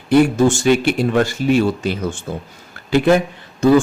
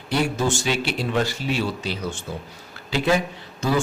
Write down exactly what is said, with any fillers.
एक दूसरे के इन्वर्सली होते हैं दोस्तों, ठीक है। तो